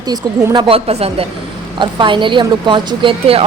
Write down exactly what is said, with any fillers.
इसको घूमना बहुत पसंद है। और फाइनली हम लोग पहुंच चुके थे